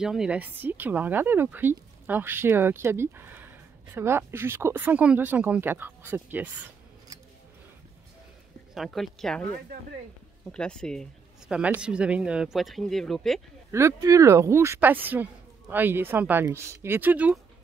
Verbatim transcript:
en élastique. On va regarder le prix. Alors chez euh, Kiabi, ça va jusqu'au cinquante-deux cinquante-quatre pour cette pièce. C'est un col carré. Donc là c'est pas mal si vous avez une poitrine développée. Le pull rouge passion. Ah, il est sympa lui. Il est tout doux.